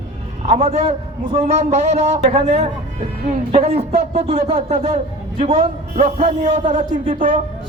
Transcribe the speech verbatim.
আমাদের মুসলমান ভাইয়েরা যেখানে যেখানে ইফতার তো দূরে থাক, তাদের জীবন রক্ষা নিয়েও তারা চিন্তিত।